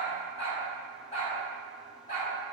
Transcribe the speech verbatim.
(no speech)